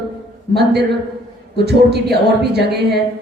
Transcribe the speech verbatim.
मंदिर को छोड़ के भी और भी जगह है।